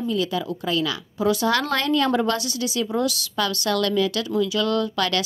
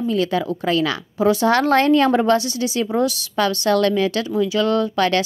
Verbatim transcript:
militer Ukraina. Perusahaan lain yang berbasis di Siprus, Pavsel Limited, muncul pada